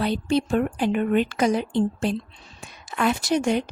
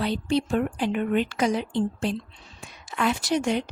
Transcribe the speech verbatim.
white paper and a red color ink pen. After that,